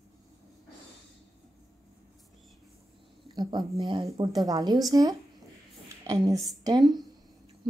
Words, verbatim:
अब अब मैं put the values here. N is ten,